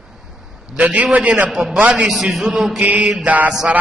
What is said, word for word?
د دې وجنه په بعضی سيزونو کې د اثر